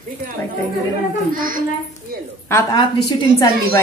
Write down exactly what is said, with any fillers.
आप आपली शूटिंग चालली बाई.